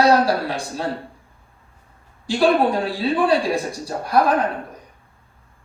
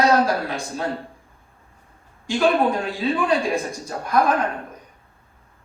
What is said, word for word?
해야 한다는 말씀은 이걸 보면 일본에 대해서 진짜 화가 나는 거예요.